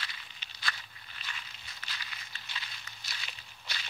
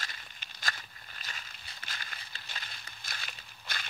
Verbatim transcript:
(no speech)